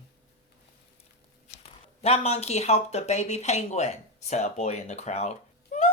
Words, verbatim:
That monkey helped the baby penguin, said a boy in the crowd.